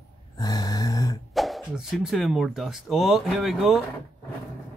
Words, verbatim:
There seems to be more dust. Oh, here we go.